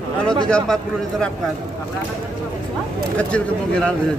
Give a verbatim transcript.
Kalau tiga ratus empat puluh diterapkan, kecil kemungkinan